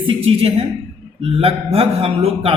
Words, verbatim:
basic चीजें हैं, लगभग हम लोग